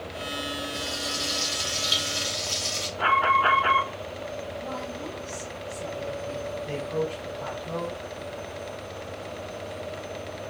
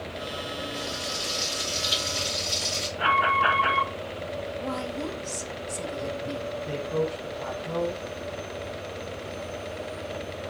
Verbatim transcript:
Why, yes, said Hillary. They approached the plateau.